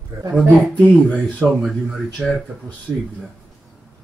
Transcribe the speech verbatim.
produttiva, insomma, di una ricerca possibile.